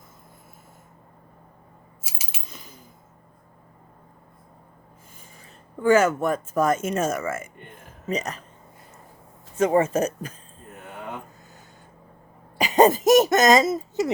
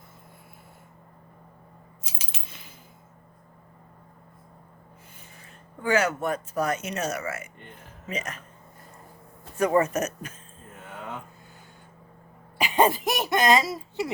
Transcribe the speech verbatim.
We're at what spot? You know that, right? Yeah. Yeah. Is it worth it? Yeah. And he, man, he